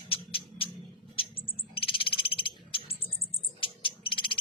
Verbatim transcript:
(no speech)